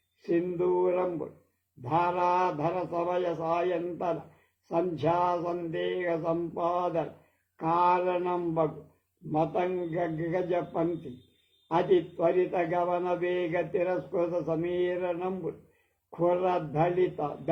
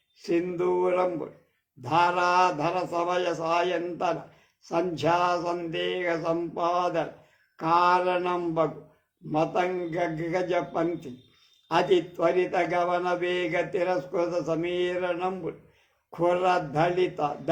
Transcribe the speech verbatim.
సింధూరంబు ధారాధర సమయ సాయంతన సంధ్యా సందేహ సంపాదన కారణంబగు మతంగ గజ పంక్తి అతి త్వరిత గమన వేగ తిరస్కృత సమీరణంబు ఖుర దళిత